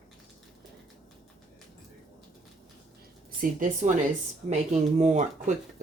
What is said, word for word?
See, this one is making more quick,